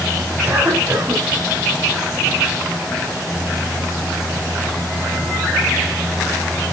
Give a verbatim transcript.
(no speech)